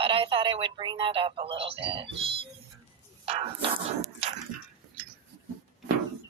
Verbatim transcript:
but I thought I would bring that up a little bit.